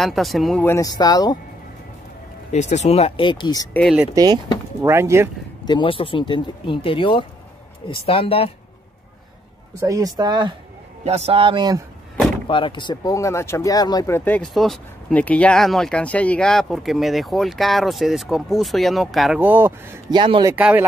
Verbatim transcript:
Llantas en muy buen estado. Esta es una X L T Ranger. Te muestro su interior estándar. Pues ahí está, ya saben, para que se pongan a chambear, no hay pretextos de que ya no alcancé a llegar porque me dejó el carro, se descompuso, ya no cargó, ya no le cabe la